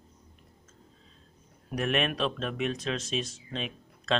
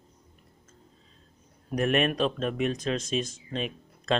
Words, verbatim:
The length of the vulture's neck